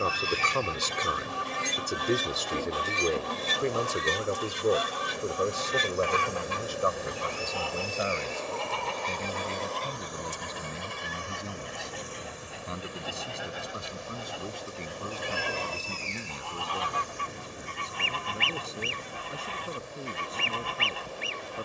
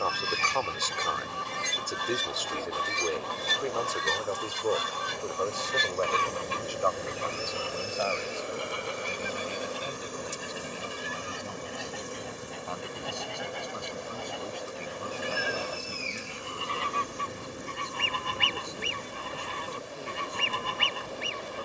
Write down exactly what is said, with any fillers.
Of the commonest kind. It's a business street in every way. Three months ago, I got this book with a very civil letter from a huge doctor's office in Buenos Aires, stating that he had attended the ladies to me in his illness, and that the deceased expressed an earnest wish that the enclosed package was sent to me for his grave. And I thought, sir, I should fill a page with small type, but